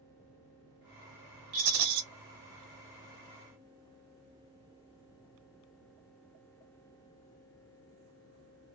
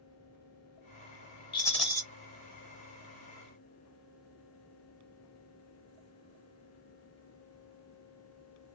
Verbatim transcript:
(no speech)